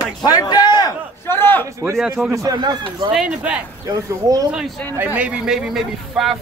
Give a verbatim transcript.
Pipe down! Shut up! What are y'all talking about? Stay in the back. Yo, it's the wall. Hey, maybe, maybe, maybe five.